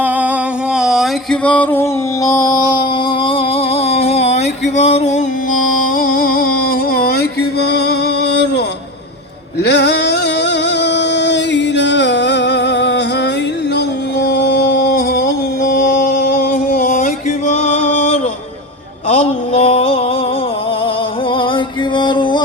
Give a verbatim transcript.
الله أكبر الله أكبر الله أكبر لا إله إلا الله الله أكبر الله أكبر.